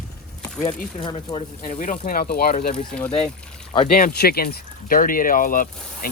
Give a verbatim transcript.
We have eastern hermit tortoises, and if we don't clean out the waters every single day, our damn chickens dirty it all up and